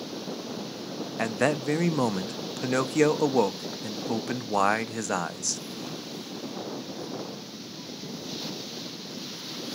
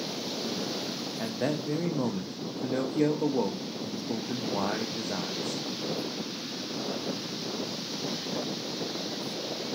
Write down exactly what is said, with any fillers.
At that very moment, Pinocchio awoke and opened wide his eyes.